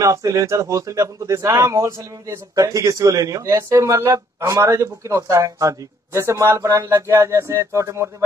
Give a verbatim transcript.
आपसे लेना चाहता होलसेल में अपन को दे सकते हैं? होलसेल में भी दे सकते हैं। कट्ठी किसी को लेनी हो? जैसे मतलब हमारा जो बुकिंग होता है, हाँ जी, जैसे माल बनाने लग गया, जैसे छोटे मोटे